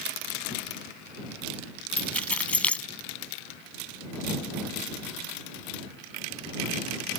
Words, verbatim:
(no speech)